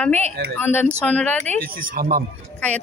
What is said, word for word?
Kami evet. Ondan sonra da this is hamam. Kayak